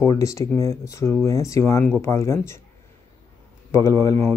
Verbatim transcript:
four district में शुरू हुए हैं, सिवान, गोपालगंज बगल बगल में हो